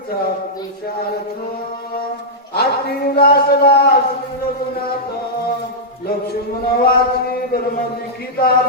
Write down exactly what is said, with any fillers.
लक्ष्मण वाची धर्म लिखिता